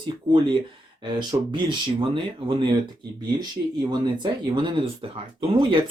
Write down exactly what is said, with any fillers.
ці колії, що більші вони, вони такі більші, і вони це, і вони не достигають. Тому я